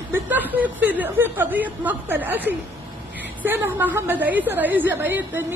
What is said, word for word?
بالتحقيق في في قضية مقتل أخي سامح محمد عيسى رئيس جمعية